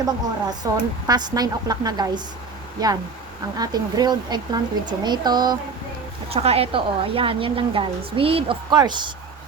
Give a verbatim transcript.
Ibang oras, so past nine o'clock na guys. Yan, ang ating grilled eggplant with tomato. At saka ito oh, ayan, yan lang guys. With of course,